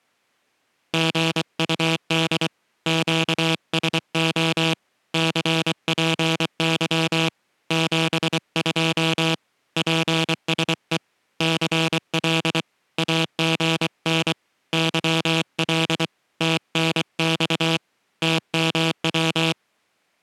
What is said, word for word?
(no speech)